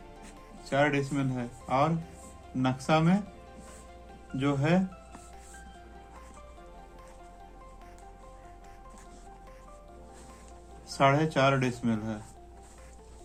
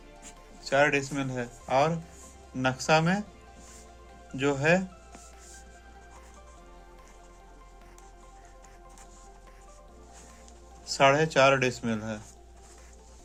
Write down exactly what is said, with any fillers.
चार डेसिमल है और नक्शा में जो है साढ़े चार डेसिमल है।